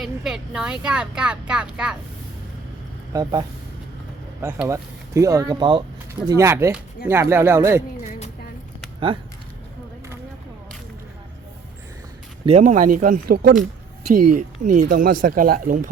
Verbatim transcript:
เป็นเป็ดน้อยกราบกราบกราบกราบไปไปไปครับวัดถือเอากระเป๋ามันจะหยาดเลยหยาดแล้วแล้วเลยฮะเดี๋ยวเมื่อวานนี้ก่อนทุกคนที่นี่ต้องมาสักการะหลวงพ่อ